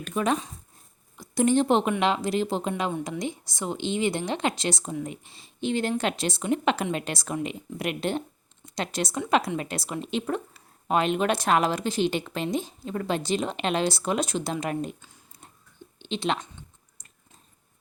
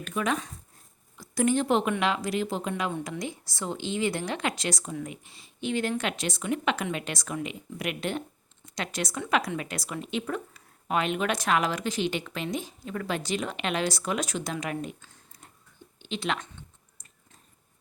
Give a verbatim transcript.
ఇది కూడా తునిగిపోకుండా విరిగిపోకుండా ఉంటుంది. సో ఈ విధంగా కట్ చేసుకోండి. ఈ విధంగా కట్ చేసుకొని పక్కన పెట్టేసుకోండి. బ్రెడ్ కట్ చేసుకొని పక్కన పెట్టేసుకోండి. ఇప్పుడు ఆయిల్ కూడా చాలా వరకు హీట్ ఎక్కిపోయింది. ఇప్పుడు బజ్జీలు ఎలా వేసుకోవాలో చూద్దాం రండి. ఇట్లా